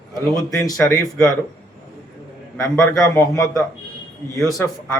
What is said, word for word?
అలవుద్దీన్ షరీఫ్ గారు, మెంబర్గా మొహమ్మద్ యూసఫ్